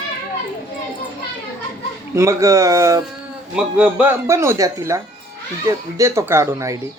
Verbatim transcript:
मग मग ब बनवू द्या तिला. दे देतो काढून आय डी.